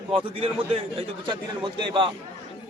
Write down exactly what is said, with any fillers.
কত দিনের মধ্যে এই দু চার দিনের মধ্যে বা